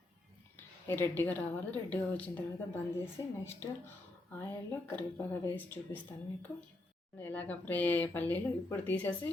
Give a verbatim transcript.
రెడ్డిగా రావాలి. రెడ్డిగా వచ్చిన తర్వాత బంద్ చేసి నెక్స్ట్ ఆయిల్లో కరివేపాకు వేసి చూపిస్తాను మీకు. ఎలాగ ఫ్రై అయ్యే పల్లీలు ఇప్పుడు తీసేసి